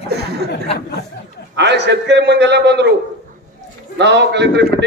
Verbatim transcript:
ಆ शेतकरी मंदीला ಬಂದ್ರು ನಾವು ಕಲೆಕ್ಟರ್